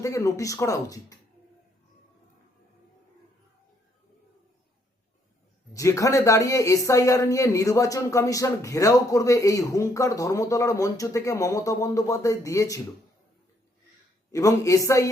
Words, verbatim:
থেকে নোটিশ করা উচিত। যেখানে দাঁড়িয়ে এসআইআর নিয়ে নির্বাচন কমিশন ঘেরাও করবে এই হুঙ্কার ধর্মতলার মঞ্চ থেকে মমতা বন্দ্যোপাধ্যায় দিয়েছিল এবং এসআইআর